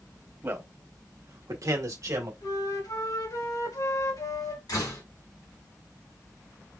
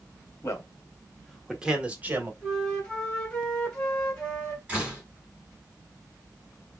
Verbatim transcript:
Well, what can this gem